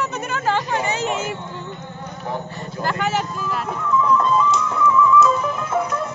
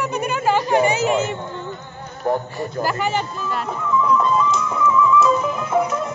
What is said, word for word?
আমাদের না করে এই দেখা যাচ্ছে না।